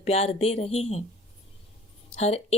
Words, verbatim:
प्यार दे रहे हैं। हर